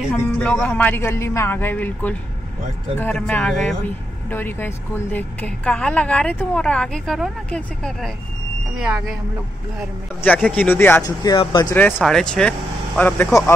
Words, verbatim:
हम लोग हमारी गली में आ गए, बिल्कुल घर में आ गए अभी डोरी का स्कूल देख के। कहाँ लगा रहे तुम और आगे करो ना, कैसे कर रहे? अभी आ गए हम लोग घर में। अब जाके कीनू दी आ चुकी है, अब बज रहे साढ़े छह और अब देखो